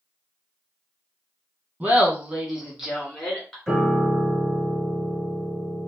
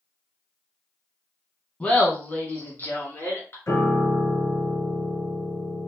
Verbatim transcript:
Well, ladies and gentlemen,